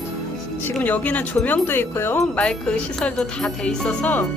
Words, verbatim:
지금 여기는 조명도 있고요. 마이크 시설도 다 돼 있어서